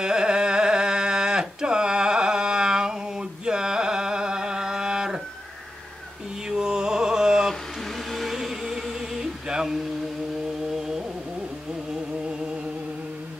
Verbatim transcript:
trang jar yoki dang